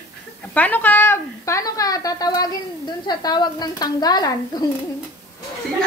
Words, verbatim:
Paano ka, paano ka tatawagin dun sa tawag ng tanggalan kung...